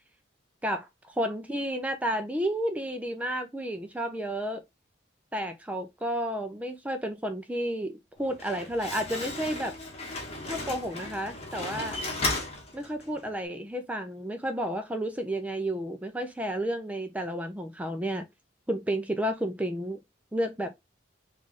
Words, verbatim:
กับคนที่หน้าตาดีดีดีมากผู้หญิงชอบเยอะแต่เขาก็ไม่ค่อยเป็นคนที่พูดอะไรเท่าไหร่อาจจะไม่ใช่แบบชอบโกหกนะคะแต่ว่าไม่ค่อยพูดอะไรให้ฟังไม่ค่อยบอกว่าเขารู้สึกยังไงอยู่ไม่ค่อยแชร์เรื่องในแต่ละวันของเขาเนี่ยคุณปิงคิดว่าคุณปิงเลือกแบบ